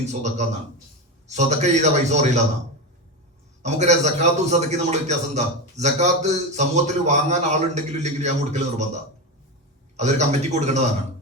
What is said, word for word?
സ്വതക്ക എന്നാണ്. സ്വതക്ക ചെയ്ത പൈസ അറിയില്ല എന്നാണ്. നമുക്കറിയാം സക്കാത്തും സദക്കയും നമ്മുടെ വ്യത്യാസം എന്താ? സക്കാത്ത് സമൂഹത്തിൽ വാങ്ങാൻ ആളുണ്ടെങ്കിലും ഇല്ലെങ്കിലും ഞാൻ കൊടുക്കൽ നിർബന്ധമാണ്. അതൊരു കമ്മിറ്റി കൊടുക്കേണ്ടതാണ്.